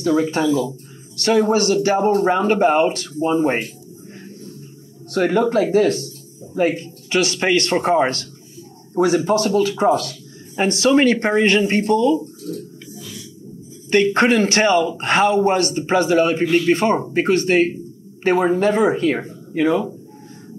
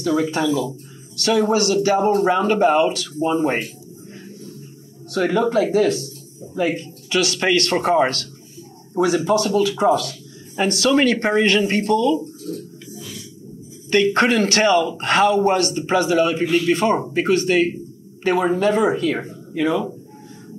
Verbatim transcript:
the rectangle. So it was a double roundabout one way. So it looked like this, like just space for cars. It was impossible to cross. And so many Parisian people, they couldn't tell how was the Place de la République before, because they they were never here, you know?